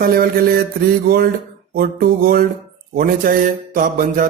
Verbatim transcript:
level के लिए three gold और टू गोल्ड होने चाहिए, तो आप बन जाते